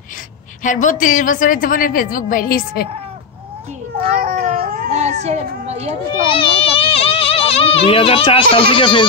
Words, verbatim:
হ্যাঁ বত্রিশ বছরে তো মানে ফেসবুক বেরিয়েছে দুই হাজার চার সাল থেকে